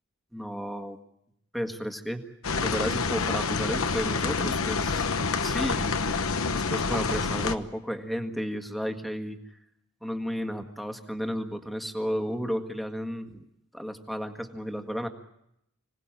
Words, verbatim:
No, pues, pero es que, no fuera eso como para pisar el de nosotros, pues sí, después para prestárselo a un poco de gente y eso sabe que hay unos muy inadaptados que hunden esos botones todo duro, que le hacen a las palancas como si las fueran a...